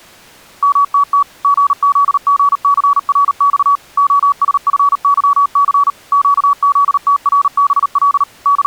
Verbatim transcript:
(no speech)